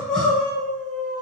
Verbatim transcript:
(no speech)